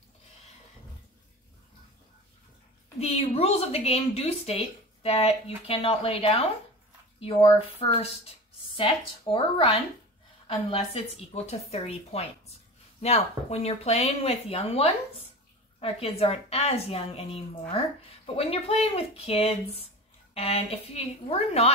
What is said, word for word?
The rules of the game do state that you cannot lay down your first set or run unless it's equal to thirty points. Now, when you're playing with young ones, our kids aren't as young anymore, but when you're playing with kids, and if you, we're not